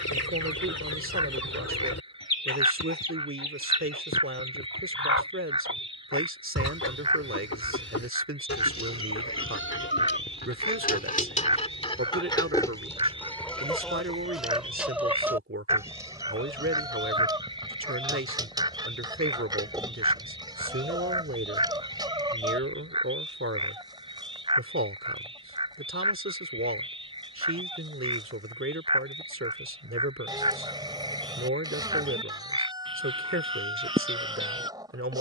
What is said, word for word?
and form a group on the summit of the brushwood, where they swiftly weave a spacious lounge of crisscross threads. Place sand under her legs, and the spinstress will need comfort. Refuse her that sand, or put it out of her reach, and the spider will remain a simple silk worker, always ready, however, to turn mason under favorable conditions. Sooner or later, nearer or farther, the fall comes. The Thomisus' wallet, sheathed in leaves over the greater part of its surface, never bursts, nor does the lid rise, so carefully is it sealed down, and almost